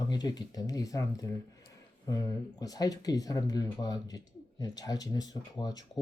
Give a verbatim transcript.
정해져 있기 때문에 이 사람들을 사이좋게 이 사람들과 이제 잘 지낼수록 도와주고